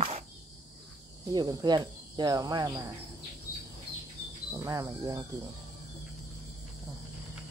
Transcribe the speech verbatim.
ที่อยู่เป็นเพื่อนเจอม่ามาม่ามาเยี่ยงกิน